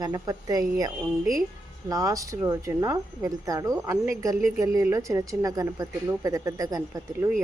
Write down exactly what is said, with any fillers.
గణపతయ్య ఉండి లాస్ట్ రోజున వెళ్తాడు. అన్ని గల్లీ గల్లీలో చిన్న చిన్న గణపతులు, పెద్ద పెద్ద గణపతులు